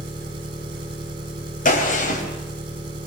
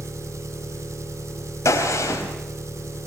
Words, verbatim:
(no speech)